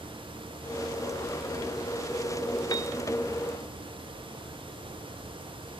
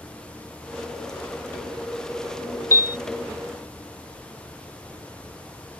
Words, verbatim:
(no speech)